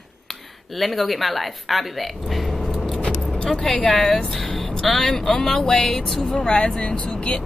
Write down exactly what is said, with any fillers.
Let me go get my life. I'll be back. Okay guys, I'm on my way to Verizon to get